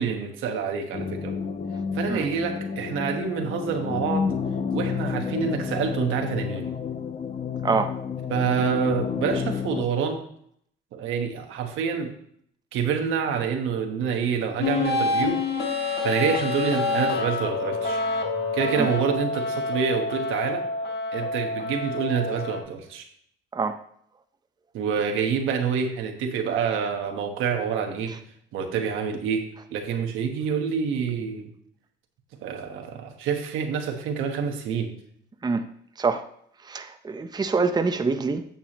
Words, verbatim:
بنتسأل عليك على فكرة. فأنا جاي إمم. لك إحنا قاعدين بنهزر مع بعض، وإحنا عارفين إنك سألت وأنت عارف أنا مين. آه. فبلاش لف ودوران، يعني حرفيًا كبرنا على إنه إننا إيه، لو هاجي أعمل interview فأنا جاي عشان تقول لي أنا اتقبلت والّا ما اتقبلتش. كده، كده مجرد إن أنت اتصلت بيّا وقُلت لي تعالَ، أنت بتجيبني تقول لي أنا اتقبلت والّا ما اتقبلتش. آه. وجايين بقى اللي هو إيه، هنتفق بقى موقعي عبارة عن إيه، مرتبي عامل إيه، لكن مش هييجي يقول لي آآ شايف فين نفسك فين كمان خمس سنين. إمم، صح. في سؤال تاني شبيه ليه